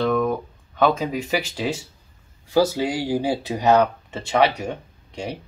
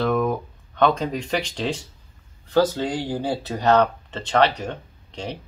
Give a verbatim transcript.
So how can we fix this? Firstly, you need to have the charger. Okay,